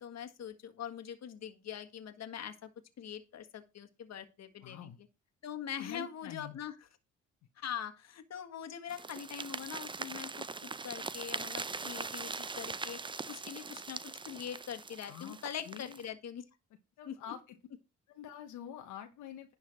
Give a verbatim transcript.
तो मैं सोचूँ और मुझे कुछ दिख गया कि मतलब मैं ऐसा कुछ क्रिएट कर सकती हूँ उसके बर्थडे पे देने वॉव! के लिए। तो मैं इवेंट वो जो प्लानिंग। अपना हाँ, तो वो जो मेरा खाली टाइम होगा ना उसमें मैं कुछ-कुछ करके मतलब क्रिएटिविटी करके उसके लिए कुछ ना कुछ क्रिएट करती रहती हूँ, कलेक्ट आपने करती रहती हूँ कि मतलब आप इतनी नज़रअंदाज हो आठ महीने